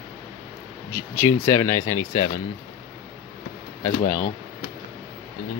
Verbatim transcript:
June seventh, nineteen ninety-seven as well. And then